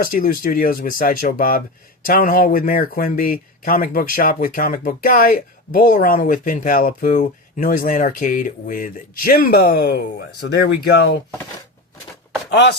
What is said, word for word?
Dusty Lou Studios with Sideshow Bob, Town Hall with Mayor Quimby, Comic Book Shop with Comic Book Guy, Bolorama with Pin Pal Apu, Noiseland Arcade with Jimbo. So there we go. Awesome.